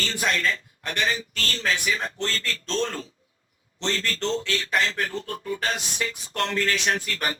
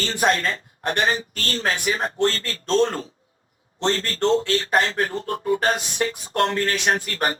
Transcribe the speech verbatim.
तीन साइड है, अगर इन तीन में से मैं कोई भी दो लूं, कोई भी दो एक टाइम पे लूं तो टोटल सिक्स कॉम्बिनेशन ही बन